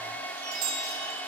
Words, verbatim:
(no speech)